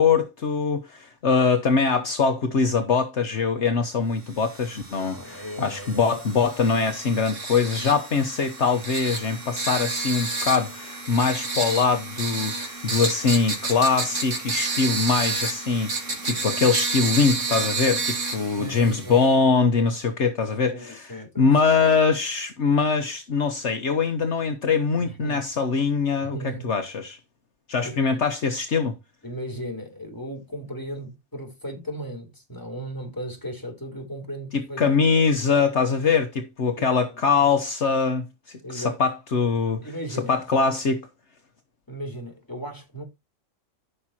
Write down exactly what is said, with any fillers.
conforto. Uh, também há pessoal que utiliza botas, eu, eu não sou muito botas, não, acho que bot- bota não é assim grande coisa. Já pensei talvez em passar assim um bocado mais para o lado do, do assim clássico, estilo mais assim, tipo aquele estilo limpo, estás a ver? Tipo James Bond e não sei o quê, estás a ver? Sim, sim, estou a perceber. Mas, mas não sei, eu ainda não entrei muito nessa linha. O que é que tu achas? Já experimentaste esse estilo? Imagina, eu compreendo perfeitamente. Não, não podes queixar tu que eu compreendo Tipo perfeitamente. camisa, estás a ver? Tipo aquela calça, Exato. sapato, Imagina, sapato clássico. imagina, eu acho que no